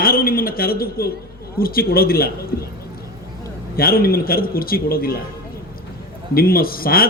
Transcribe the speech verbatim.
ಯಾರು ನಿಮ್ಮನ್ನು ಕರೆದು ಕುರ್ಚಿ ಕೊಡೋದಿಲ್ಲ, ಯಾರು ನಿಮ್ಮನ್ನು ಕರೆದು ಕುರ್ಚಿ ಕೊಡೋದಿಲ್ಲ. ನಿಮ್ಮ ಸಾಧನೆ